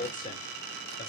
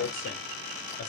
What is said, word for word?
Olsen.